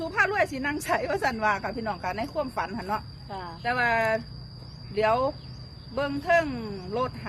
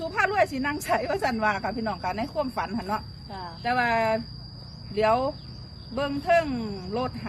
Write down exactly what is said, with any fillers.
สุภาพรวยสินั่งใส่ว่าสันว่าค่ะพี่น้องค่ะในความฝันหันเนาะแต่ว่าเดี๋ยวเบิ้งเทิงรถ